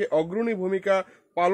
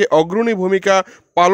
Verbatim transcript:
অগ্রণী ভূমিকা পালন